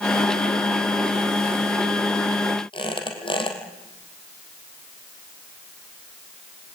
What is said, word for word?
(no speech)